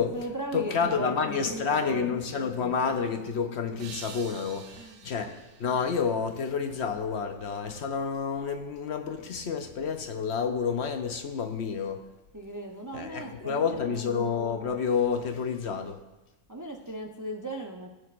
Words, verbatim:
toccato da mani estranee che non siano tua madre che ti toccano e ti insaponano. Cioè, no, io ho terrorizzato, guarda, è stata una, una bruttissima esperienza, non la auguro mai a nessun bambino. Ti credo, no? Eh, quella volta mi sono proprio terrorizzato. A me un'esperienza del genere